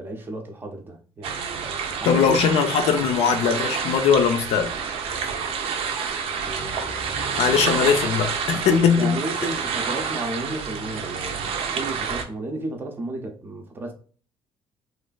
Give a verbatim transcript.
العيش في الوقت الحاضر ده يعني. طب لو شلنا الحاضر من المعادلة نعيش ماضي ولا مستقبل؟ معلش انا رخم بقى. يعني ممكن فترات معينة في الماضي، كل فترات في الماضي، لأن في فترات في الماضي كانت فترات